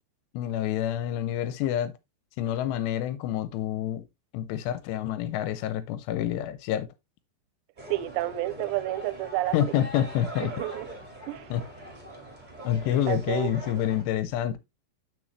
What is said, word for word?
ni la vida en la universidad, sino la manera en cómo tú empezaste a manejar esas responsabilidades, ¿cierto? Sí, también se puede interpretar así. Ok, ok, Así súper interesante.